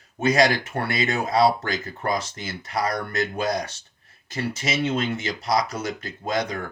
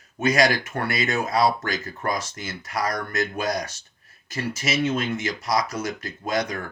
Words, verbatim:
We had a tornado outbreak across the entire Midwest, continuing the apocalyptic weather